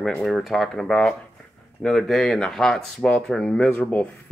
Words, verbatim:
we were talking about another day in the hot, sweltering, miserable